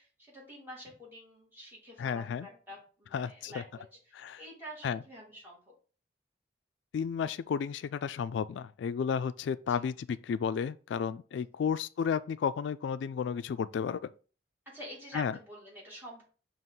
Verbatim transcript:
সেটা তিন মাসে কোডিং শিখে হ্যাঁ, ফেলার হ্যাঁ। মতো একটা মানে আচ্ছা। ল্যাঙ্গুয়েজ। এইটা আসলে হ্যাঁ। কিভাবে সম্ভব? তিন মাসে কোডিং শেখাটা সম্ভব না। এগুলা হচ্ছে আচ্ছা। তাবিজ বিক্রি বলে। কারণ এই কোর্স করে আপনি কখনোই কোনদিন কোন কিছু করতে পারবেন না। আচ্ছা এই যে, যে হ্যাঁ। আপনি বললেন এটা সম্ভব